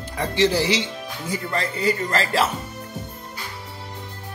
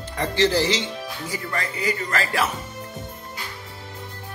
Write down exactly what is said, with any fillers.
I feel that heat. It hit you right, it hit you right down.